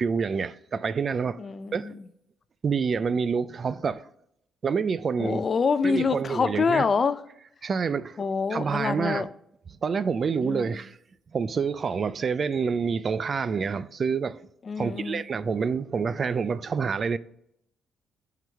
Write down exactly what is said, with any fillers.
วิวอย่างเงี้ยแต่ไปที่นั่นแล้วแบบเอ๊ะดีอ่ะมันมีรูฟท็อปแบบแล้วไม่มีคนโอ้มีรูฟท็อปด้วยเหรอใช่มันสบายมากตอนแรกผมไม่รู้เลยผมซื้อของแบบเซเว่นมันมีตรงข้ามอย่างเงี้ยครับซื้อแบบของกินเล่นนะผมเป็นผมกับแฟนผมแบบชอบหาอะไรเนี่ย